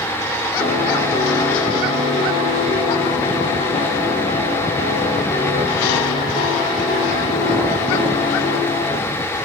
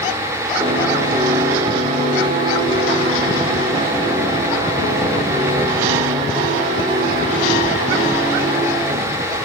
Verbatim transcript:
(no speech)